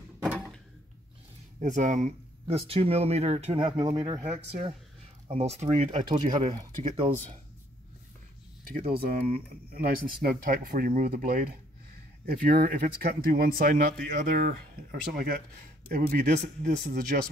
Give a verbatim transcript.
is um, this two millimeter, two and a half millimeter hex here on those three. I told you how to, to get those to get those um, nice and snug tight before you remove the blade. If you're if it's cutting through one side, not the other, or something like that, it would be this. This is adjustment.